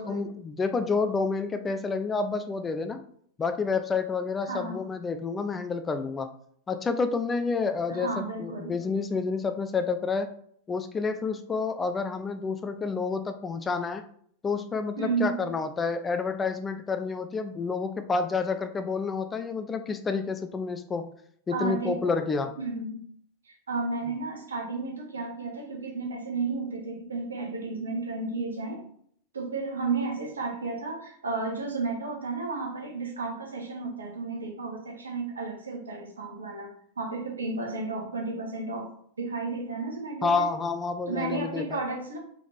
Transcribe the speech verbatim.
तुम देखो जो डोमेन के पैसे लगेंगे आप बस वो दे देना, बाकी वेबसाइट वगैरह सब वो हाँ मैं देख लूंगा, मैं हैंडल कर लूंगा। अच्छा तो तुमने ये अ, जैसे हाँ बिल्कुल। बिजनेस बिजनेस अपने सेटअप करा है, उसके लिए फिर उसको अगर हमें दूसरों के लोगों तक पहुंचाना है तो उस पर मतलब क्या हम्म। करना होता है? एडवर्टाइजमेंट करनी होती है, लोगों के पास जा जा करके बोलना होता है, ये मतलब किस तरीके से तुमने इसको इतनी आ, देखो। पॉपुलर किया? हम्म। अ, मैंने ना स्टार्टिंग में तो क्या किया था, क्योंकि इतने पैसे नहीं होते थे कि कहीं पे एडवर्टीजमेंट रन किए जाएं। तो फिर हमने ऐसे स्टार्ट किया था। अ, जो जोमेटो होता है ना, वहाँ पर एक डिस्काउंट का सेशन होता है, तुमने देखा होगा, सेक्शन एक अलग से होता है डिस्काउंट वाला। वहाँ पे fifteen percent of, twenty percent of दिखाई देता है ना जोमेटो हाँ पे। हाँ, वहां पर तो मैंने मैंने भी अपने देखा। प्रोडक्ट्स ना